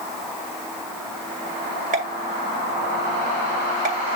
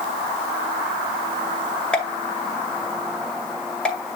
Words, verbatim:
(no speech)